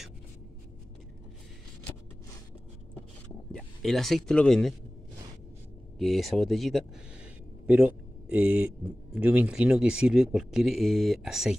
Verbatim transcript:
Ya, el aceite lo venden, que es esa botellita, pero eh, yo me inclino que sirve cualquier eh, aceite.